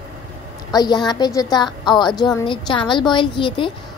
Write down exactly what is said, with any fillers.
और यहाँ पे जो था और जो हमने चावल बॉईल किए थे